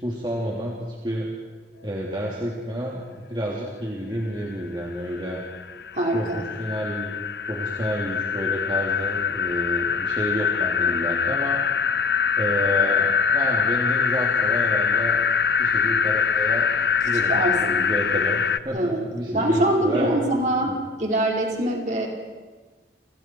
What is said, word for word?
kurs almadan hiçbir, eee, derse gitmeden birazcık iyiydin diyebiliriz. Yani öyle Harika. profesyonel profesyonel bir iş böyle tarzda, eee, bir şey yok bende illaki ama, eee, yani beni denize atsalar herhâlde bir şekilde karataya girerim Süpersin. denizde yatarım. Evet. Bir Ben şekilde şu anda biraz daha ilerletme ve